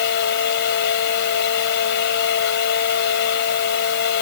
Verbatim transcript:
(no speech)